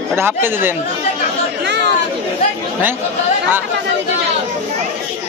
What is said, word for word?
এটা half KG দেন হ্যাঁ